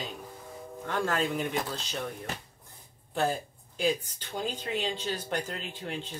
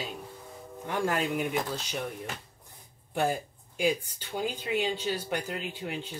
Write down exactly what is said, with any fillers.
I'm not even going to be able to show you. But it's twenty-three inches by thirty-two inches